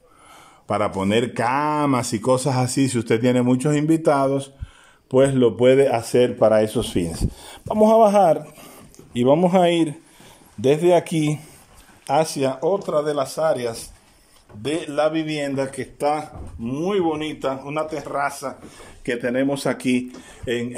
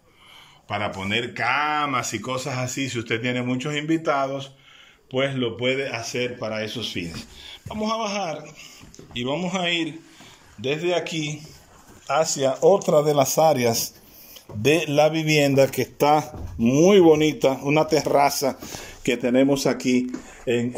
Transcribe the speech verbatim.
para poner camas y cosas así. Si usted tiene muchos invitados, pues lo puede hacer para esos fines. Vamos a bajar y vamos a ir desde aquí hacia otra de las áreas de la vivienda que está muy bonita, una terraza que tenemos aquí en